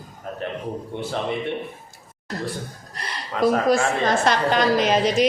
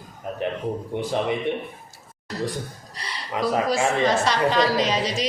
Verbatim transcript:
Ada bungkus apa itu? Bungkus masakan, bungkus ya. masakan ya. Jadi